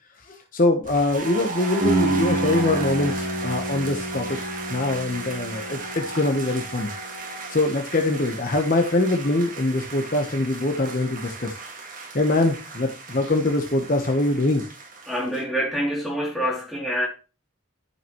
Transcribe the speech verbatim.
So, uh, you know, we will be, you know, sharing our moments uh, on this topic now, and uh, it, it's going to be very fun. So let's get into it. I have my friend with me in this podcast, and we both are going to discuss. Hey, man, let, welcome to this podcast. How are you doing? I'm doing great. Thank you so much for asking. And